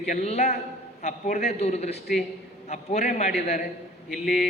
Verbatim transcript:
ಎಲ್ಲ ಅಪ್ಪೋರದೇ ದೂರದೃಷ್ಟಿ, ಅಪ್ಪೋರೇ ಮಾಡಿದ್ದಾರೆ. ಇಲ್ಲಿ